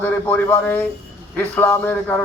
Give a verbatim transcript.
পরিবারে ইসলামের কারণে